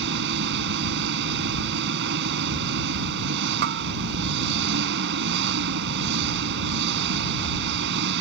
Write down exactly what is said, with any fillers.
(no speech)